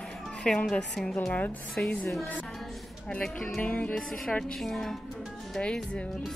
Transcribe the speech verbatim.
Fenda assim do lado, seis euros. Olha que lindo esse shortinho, dez euros.